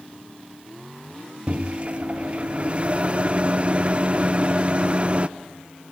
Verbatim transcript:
(no speech)